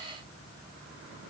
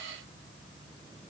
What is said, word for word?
(no speech)